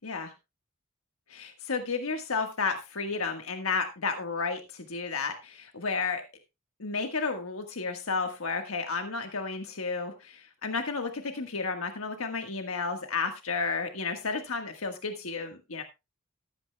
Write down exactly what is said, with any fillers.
Yeah. So give yourself that freedom and that that right to do that, where make it a rule to yourself where, okay, I'm not going to I'm not going to look at the computer. I'm not going to look at my emails after, you know, set a time that feels good to you, you know,